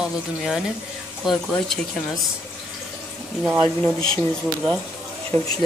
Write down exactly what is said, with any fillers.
Bağladım yani. Kolay kolay çekemez. Yine albino dişimiz burada. Çöpçüler.